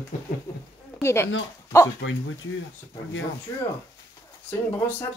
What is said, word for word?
Ah non, oh. C'est pas une voiture, c'est pas une voiture. C'est une brosse à